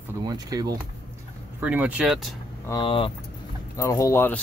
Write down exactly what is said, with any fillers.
for the winch cable. Pretty much it. Uh, not a whole lot of